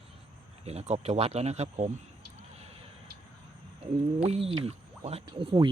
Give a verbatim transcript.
เดี๋ยวนะกบจะวัดแล้วนะครับผมอุ้ยวัดโอ้โห